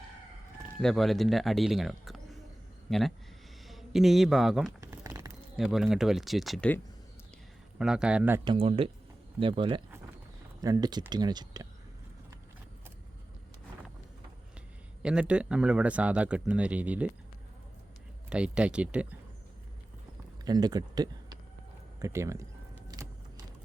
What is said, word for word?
ഇതേപോലെ ഇതിൻ്റെ അടിയിൽ ഇങ്ങനെ വെക്കുക. ഇങ്ങനെ ഇനി ഈ ഭാഗം ഇതേപോലെ ഇങ്ങോട്ട് വലിച്ചു വെച്ചിട്ട് നമ്മൾ ആ കയറിൻ്റെ അറ്റം കൊണ്ട് ഇതേപോലെ രണ്ട് ചുറ്റിങ്ങനെ ചുറ്റാം. എന്നിട്ട് നമ്മളിവിടെ സാധാ കെട്ടുന്ന രീതിയിൽ ടൈറ്റാക്കിയിട്ട് രണ്ട് കെട്ട് കെട്ടിയാൽ മതി.